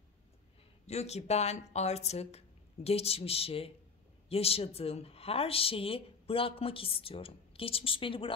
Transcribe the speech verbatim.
Diyor ki ben artık geçmişi, yaşadığım her şeyi bırakmak istiyorum. Geçmiş beni bırak